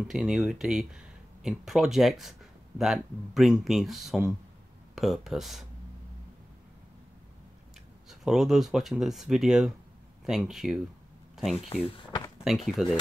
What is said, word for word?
continuity in projects that bring me some purpose. So for all those watching this video, thank you, thank you, thank you for this.